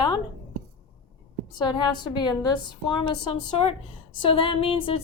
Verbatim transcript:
down. So it has to be in this form of some sort. So that means it's